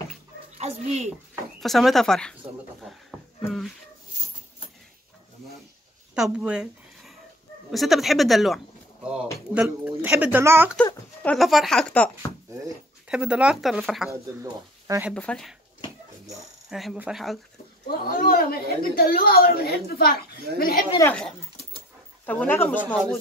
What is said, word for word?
حسبي فسميتها فرح. سميتها فرح. امم تمام. طب بس انت بتحب الدلوع؟ اه. دل... بتحب الدلوع اكتر ولا فرحه اكتر؟ ايه؟ بتحب الدلوع اكتر ولا فرحه؟ لا الدلوع. انا بحب فرح. الدلوع. انا بحب فرح اكتر. ولا بنحب الدلوع ولا بنحب فرح، بنحب نغم. طب ونغم مش موجود.